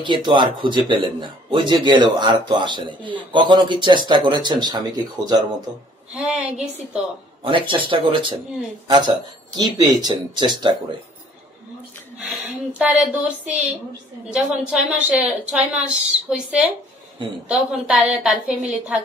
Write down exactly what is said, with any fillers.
কে তো আর খুঁজে পেলেন না, ওই যে গেল আর তো আসেনি। কখনো কি চেষ্টা করেছেন স্বামীকে খোঁজার মতো? হ্যাঁ গেছি তো, অনেক চেষ্টা করেছেন। আচ্ছা কি পেয়েছেন চেষ্টা করে? তারে ধরছি যখন ছয় মাসে ছয় মাস হয়েছে তখন তারে তার ফ্যামিলি থাক